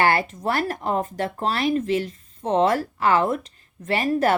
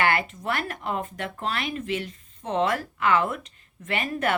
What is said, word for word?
that one of the coin will fall out when the